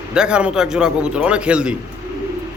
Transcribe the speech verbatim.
দেখার মতো এক জোড়া কবুতর, অনেক হেলদি।